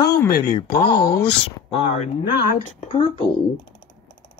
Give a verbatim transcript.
How many balls are not purple?